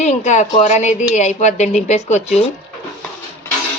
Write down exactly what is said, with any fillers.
ఇంకా కూర అనేది అయిపోద్దండి, దింపేసుకోవచ్చు.